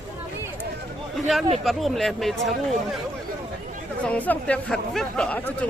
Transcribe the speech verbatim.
依家没把路来没车路，早上得很热的啊，这种。